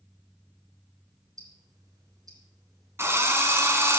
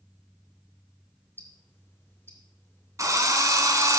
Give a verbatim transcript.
(no speech)